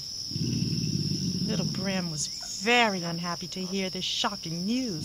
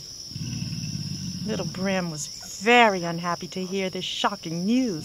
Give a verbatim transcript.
Little Brim was very unhappy to hear this shocking news.